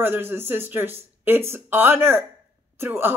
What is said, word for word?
Brothers and sisters, it's honor through